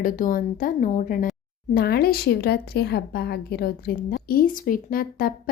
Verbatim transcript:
ಮಾಡೋದು ಅಂತ ನೋಡೋಣ. ನಾಳೆ ಶಿವರಾತ್ರಿ ಹಬ್ಬ ಆಗಿರೋದ್ರಿಂದ ಈ ಸ್ವೀಟ್ನ ತಪ್ಪ